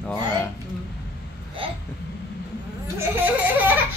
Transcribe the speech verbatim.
Ngon à.